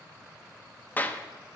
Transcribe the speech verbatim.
(no speech)